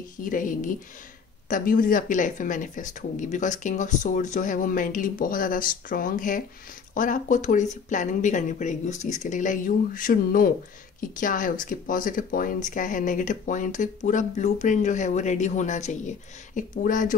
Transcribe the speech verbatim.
ही रहेगी, तभी वो चीज़ आपकी लाइफ में मैनिफेस्ट होगी। बिकॉज किंग ऑफ सोर्ड्स जो है वो मेंटली बहुत ज़्यादा स्ट्रॉन्ग है और आपको थोड़ी सी प्लानिंग भी करनी पड़ेगी उस चीज़ के लिए। लाइक यू शुड नो कि क्या है उसके पॉजिटिव पॉइंट्स, क्या है नेगेटिव पॉइंट्स। तो एक पूरा ब्लूप्रिंट जो है वो रेडी होना चाहिए, एक पूरा जो